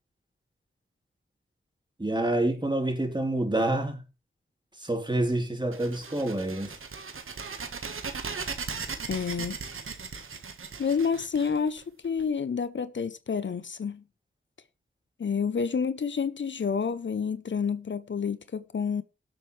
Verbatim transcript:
E aí, quando alguém tenta mudar, sofre resistência até dos colegas. É, mesmo assim, eu acho que dá para ter esperança. É, eu vejo muita gente jovem entrando para a política com